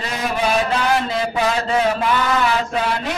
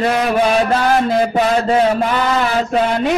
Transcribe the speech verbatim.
वदन पद्मासने